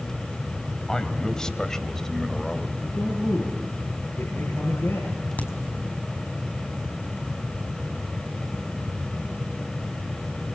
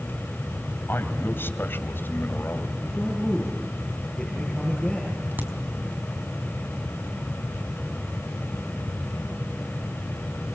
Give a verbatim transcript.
I am no specialist in mineralogy. Don't move. It may come again.